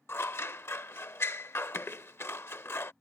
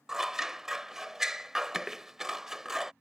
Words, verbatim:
(no speech)